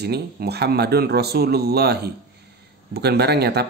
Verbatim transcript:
Ini Muhammadun Rasulullah, bukan barangnya tapi